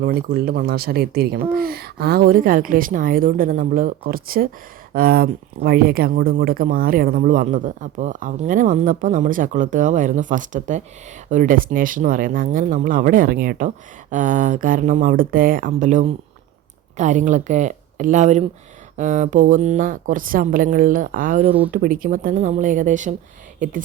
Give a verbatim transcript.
മണിക്കുള്ളിൽ മണ്ണാർശാല എത്തിയിരിക്കണം. ആ ഒരു കാൽക്കുലേഷൻ ആയതുകൊണ്ട് തന്നെ നമ്മൾ കുറച്ച് വഴിയൊക്കെ അങ്ങോട്ടും ഇങ്ങോട്ടൊക്കെ മാറിയാണ് നമ്മൾ വന്നത്. അപ്പോൾ അങ്ങനെ വന്നപ്പോൾ നമ്മൾ ചക്കുളത്തുകാവായിരുന്നു ഫസ്റ്റത്തെ ഒരു ഡെസ്റ്റിനേഷൻ എന്ന് പറയുന്നത്. അങ്ങനെ നമ്മൾ അവിടെ ഇറങ്ങി കേട്ടോ. കാരണം അവിടുത്തെ അമ്പലവും കാര്യങ്ങളൊക്കെ എല്ലാവരും പോകുന്ന കുറച്ച് അമ്പലങ്ങളിൽ ആ ഒരു റൂട്ട് പിടിക്കുമ്പോൾ തന്നെ നമ്മൾ ഏകദേശം എത്തി